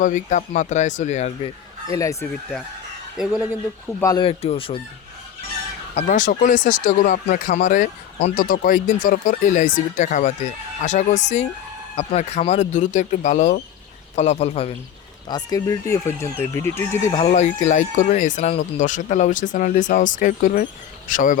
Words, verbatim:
স্বাভাবিক তাপমাত্রায় চলে আসবে এলআইসিভিরটা। এগুলো কিন্তু খুব ভালো একটি ওষুধ। আপনারা সকলে চেষ্টা করুন আপনার খামারে অন্তত কয়েকদিন পর পর এলআইসিভিরটা খাওয়াতে। আশা করছি আপনার খামারে দ্রুত একটু ভালো ফলাফল পাবেন। তো আজকের ভিডিওটি এ পর্যন্ত। ভিডিওটি যদি ভালো লাগে একটি লাইক করবেন, এই চ্যানেল নতুন দর্শক তাহলে অবশ্যই চ্যানেলটি সাবস্ক্রাইব করবেন। সবাই